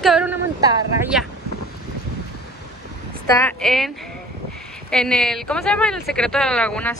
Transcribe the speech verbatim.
que ver una mantarraya ya. Está en, en el, ¿cómo se llama? En el secreto de las lagunas.